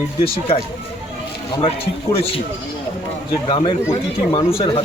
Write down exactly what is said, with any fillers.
নির্দেশিকায় আমরা ঠিক করেছি যে গ্রামের প্রতিটি মানুষের